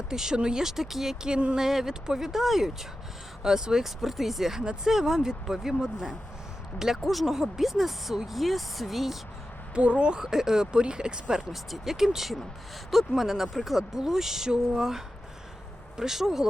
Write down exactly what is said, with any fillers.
Що ну є ж такі, які не відповідають своїй експертизі. На це я вам відповім одне. Для кожного бізнесу є свій порог, поріг експертності. Яким чином? Тут в мене, наприклад, було, що прийшов голова